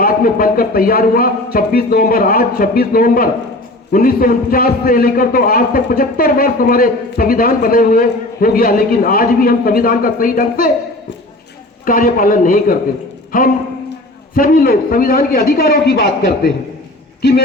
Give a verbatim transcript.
साथ में बनकर तैयार हुआ। छब्बीस नवंबर आज छब्बीस नवंबर उन्नीस सौ उनचास से लेकर तो आज तक पचहत्तर वर्ष हमारे संविधान बने हुए हो गया, लेकिन आज भी हम संविधान का सही ढंग से कार्यपालन नहीं करते। हम सभी लोग संविधान के अधिकारों की बात करते हैं कि